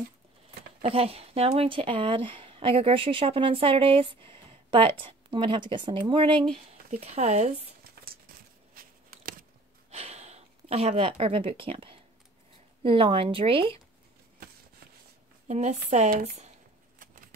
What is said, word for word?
Okay, now I'm going to add, I go grocery shopping on Saturdays, but I'm going to have to go Sunday morning because I have the Urban Boot Camp. Laundry. And this says